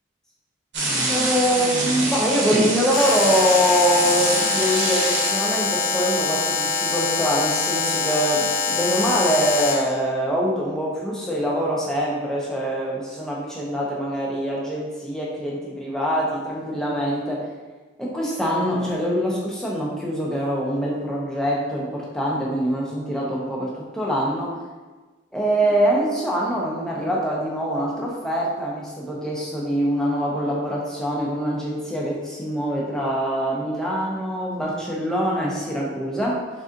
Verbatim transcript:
Eh, ma io con il mio lavoro devo dire che ultimamente sto avendo qualche difficoltà, nel senso che bene o male eh, ho avuto un buon flusso di lavoro sempre, cioè si sono avvicendate magari agenzie e clienti privati tranquillamente. E quest'anno, cioè lo, lo scorso anno ho chiuso che avevo un bel progetto importante, quindi me lo sono tirato un po' per tutto l'anno. E a inizio anno mi è arrivata di nuovo un'altra offerta, mi è stato chiesto di una nuova collaborazione con un'agenzia che si muove tra Milano, Barcellona e Siracusa.